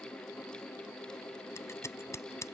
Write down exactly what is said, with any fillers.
(no speech)